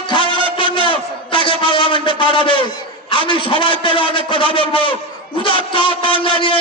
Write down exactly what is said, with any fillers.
খাওয়ানোর জন্য তাকে পার্লামেন্টে পাঠাবে। আমি সবাই পেলে অনেক কথা বলবো, উদারতা বাংলা নিয়ে